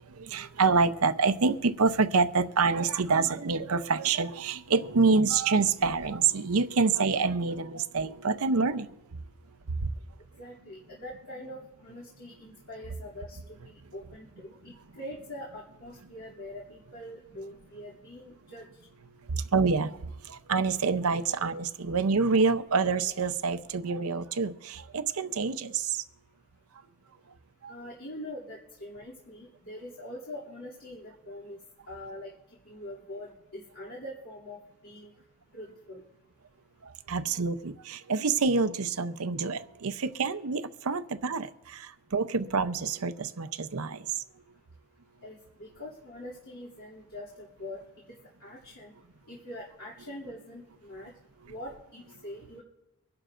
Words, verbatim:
I like that. I think people forget that honesty doesn't mean perfection, it means transparency. You can say, I made a mistake, but I'm learning. Exactly. That kind of honesty inspires others to be open to. It creates an atmosphere where people don't fear being judged. Oh, yeah. Honesty invites honesty. When you're real, others feel safe to be real too. It's contagious. Uh, you know, that reminds me, there is also honesty in the promise. Uh, like keeping your word is another form of being truthful. Absolutely. If you say you'll do something, do it. If you can't, be upfront about it. Broken promises hurt as much as lies. Is because honesty isn't just a word, it is action. If your action doesn't match what you say, you